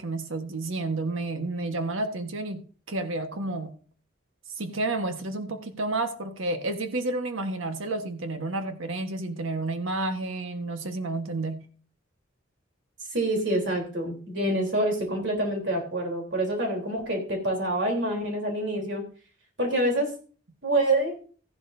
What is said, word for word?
que me estás diciendo. Me, me llama la atención y querría como, sí que me muestres un poquito más, porque es difícil uno imaginárselo sin tener una referencia, sin tener una imagen, no sé si me hago entender. Sí, sí, exacto. Y en eso estoy completamente de acuerdo. Por eso también como que te pasaba imágenes al inicio, porque a veces puede